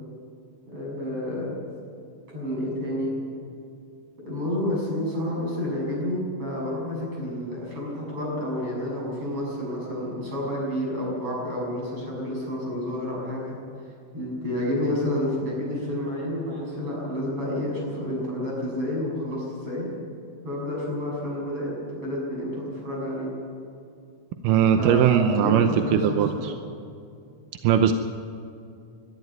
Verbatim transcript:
آه كان ايه تاني؟ معظم الممثلين صراحة الممثل اللي بيعجبني ب- بروح ماسك الأفلام بتاعته بقى من الأول. يعني أنا لو في ممثل مثلا سواء بقى كبير أو أو لسه شاب لسه مثلا ظاهر أو حاجة، بيعجبني مثلا بيعجبني فيلم معين، بحس لا لازم بقى إيه أشوف أنت بدأت إزاي وخلصت إزاي. فببدأ أشوف بقى أفلامه بدأت بدأت من إمتى وأتفرج عليه. مم، تقريبا آه فدي عملت كده بس. برضه. أنا بس